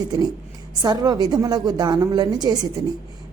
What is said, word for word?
తిని సర్వ విధములకు దానములను చేసి తిని